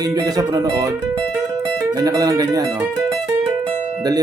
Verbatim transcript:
Enjoy ka sa panonood. Ganyan ka lang ng ganyan, oh. Dali